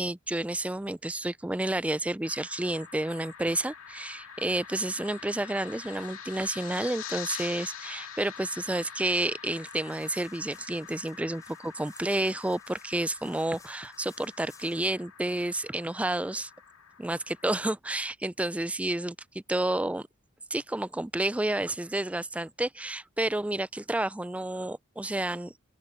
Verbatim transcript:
Eh, yo en este momento estoy como en el área de servicio al cliente de una empresa. Eh, pues es una empresa grande, es una multinacional, entonces, pero pues tú sabes que el tema de servicio al cliente siempre es un poco complejo porque es como soportar clientes enojados más que todo. Entonces sí es un poquito, sí, como complejo y a veces desgastante, pero mira que el trabajo no, o sea,